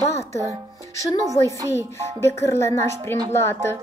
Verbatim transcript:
bată și nu voi fi de cârlănaș prin blată.